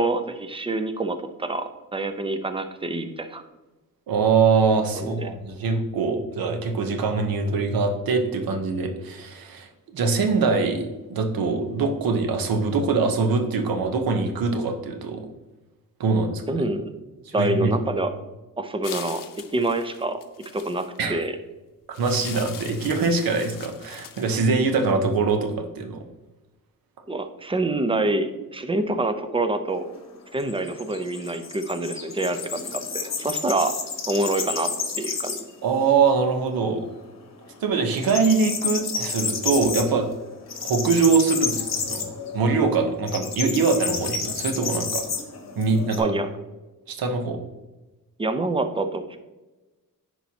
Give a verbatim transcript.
じゃあ必修にコマ取ったら大学に行かなくていいみたいなああ、そう。感じで。結構、じゃあ結構時間にゆとりがあってっていう感じで。じゃあ仙台だとどこで遊ぶ、どこで遊ぶっていうか、まあどこに行くとかっていうと、どうなんですかね。仙台の自分イメージ。中で遊ぶなら駅前しか行くとこなくて、悲しいなって、駅前しかないですか。なんか自然豊かなところとかっていうの。まあ、仙台、自然豊かなところだと、仙台の外にみんな行く感じですね。ジェイアール とか使って。そしたら、おもろいかなっていう感じ。ああ、なるほど。例えばじゃあ日帰りで行くってすると、やっぱ北上するんですか？その盛岡の、なんかい岩手の方に行く？それともなんか、み、なんまあ、かいや、下の方？山形と